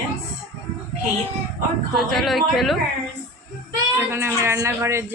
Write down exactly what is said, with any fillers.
paint or color markers. এখানে আমি রান্নাঘরের